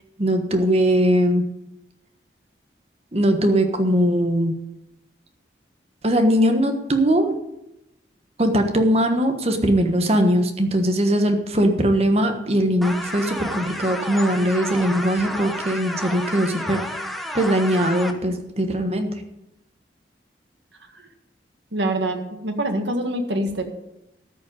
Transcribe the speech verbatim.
No tuve, no tuve como, o sea, el niño no tuvo contacto humano sus primeros años, entonces ese es el- fue el problema y el niño fue súper complicado como darle ese lenguaje porque en serio quedó súper, pues dañado, pues literalmente. La verdad, me parecen casos muy tristes.